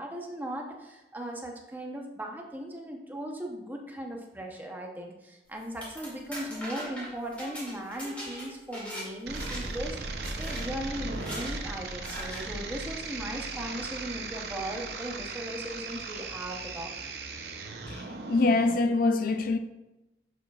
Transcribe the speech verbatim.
That is not uh, such kind of bad things, and it's also good kind of pressure, I think. And success becomes more important than peace for many people. They really need, I think so. So this was a nice conversation with you about the visualizations we have about. Yes, it was literally